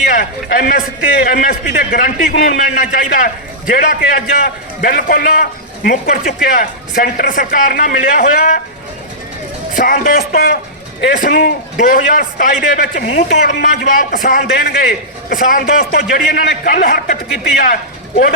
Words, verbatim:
M S T M S P के guarantee कानून मिलना चाहिए जिहड़ा कि अज बिल्कुल मुकर चुक्या सेंटर सरकार नाल मिलिया होया। किसान दोस्तों इस नूं दो हज़ार सताई दे विच मूँह तोड़ना जवाब किसान देणगे। किसान दोस्तों जिहड़ी इन्हां ने कल हरकत कीती है